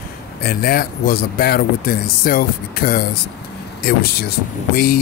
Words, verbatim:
And that was a battle within itself because it was just way